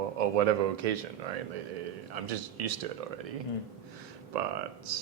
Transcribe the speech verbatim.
or whatever occasion, right? I'm just used to it already. Mm. But